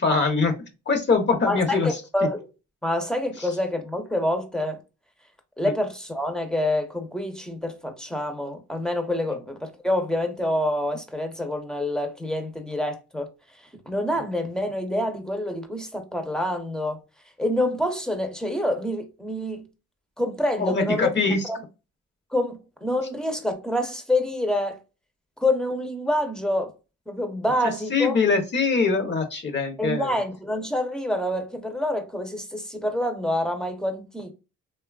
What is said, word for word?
fan. Questo è un po' la Ma mia sai che, filosofia. co- ma sai che cos'è? Che molte volte le persone che- con cui ci interfacciamo, almeno quelle con- perché io ovviamente ho esperienza con il cliente diretto, non ha nemmeno idea di quello di cui sta parlando e non posso, ne- cioè io mi, mi comprendo che Come ti non riesco a, capisco? tra- com- non riesco a trasferire con un linguaggio proprio basico Accessibile, sì, accidenti. e eh. niente, non ci arrivano perché per loro è come se stessi parlando aramaico antico.